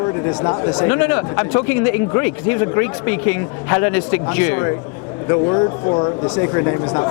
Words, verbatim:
It is not the same. No, no, no. I'm talking in, the, in Greek, because he was a Greek-speaking Hellenistic I'm Jew. Sorry. The word for the sacred name is not